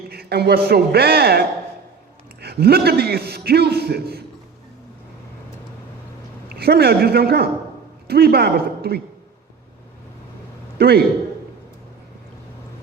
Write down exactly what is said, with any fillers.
and was so bad, look at the excuses. Some of y'all just don't come. Three Bibles, three. Three.